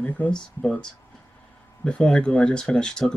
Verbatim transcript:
Nichols, but before I go, I just felt I should talk